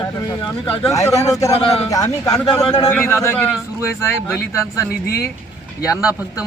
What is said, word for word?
आम्ही दादागिरी सुरू आहे साहेब. दलितांचा निधी यांना फक्त